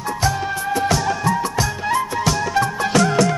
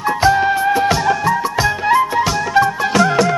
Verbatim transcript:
(no speech)